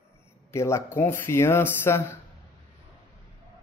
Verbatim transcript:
pela confiança